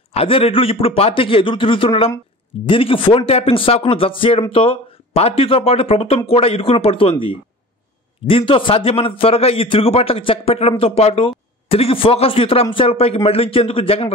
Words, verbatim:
అదే రెడ్లు ఇప్పుడు పార్టీకి ఎదురు తిరుగుతుండడం, దీనికి ఫోన్ ట్యాపింగ్ సాకును జత చేయడంతో పార్టీతో పాటు ప్రభుత్వం కూడా ఇరుకున పడుతోంది. దీంతో సాధ్యమైనంత త్వరగా ఈ తిరుగుబాట్లకు చెక్ పెట్టడంతో పాటు తిరిగి ఫోకస్ ఇతర అంశాలపైకి మళ్లించేందుకు జగన్